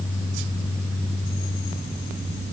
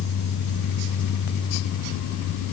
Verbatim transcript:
(no speech)